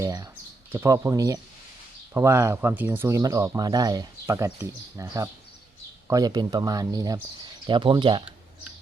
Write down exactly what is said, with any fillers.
เฉพาะพวกนี้เพราะว่าความถี่สูงนี้มันออกมาได้ปกตินะครับก็จะเป็นประมาณนี้นะครับเดี๋ยวผมจะ